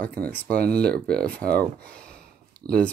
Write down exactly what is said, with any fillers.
I can explain a little bit of how Liz